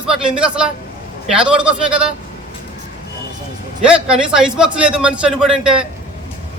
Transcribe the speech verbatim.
Hospital ఎందుకు అసలు? పేదవాడి కోసమే కదా. ఏ కనీసం ఐస్ బాక్స్ లేదు మనిషి చనిపోయాడంటే.